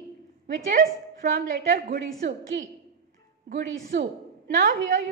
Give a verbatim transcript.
which is from letter Gudisu, ki. Gudisu. Now here you